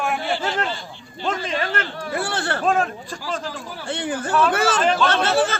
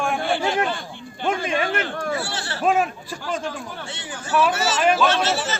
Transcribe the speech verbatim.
Engin, engin, bunun çıkmadı.